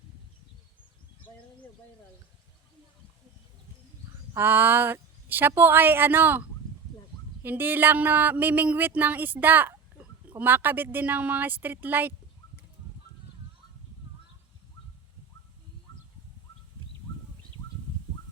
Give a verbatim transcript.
Viral yun, viral. Ah, siya po ay ano, hindi lang na mimingwit ng isda, kumakabit din ng mga street light.